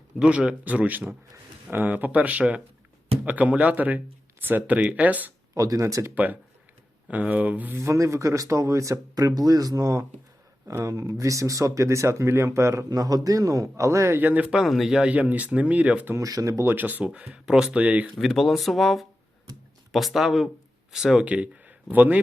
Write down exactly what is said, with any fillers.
Дуже зручно. По-перше, акумулятори Це три ес одинадцять пі. Вони використовуються приблизно вісімсот п'ятдесят міліампер на годину, але я не впевнений, я ємність не міряв, тому що не було часу. Просто я їх відбалансував, поставив, все окей. Вони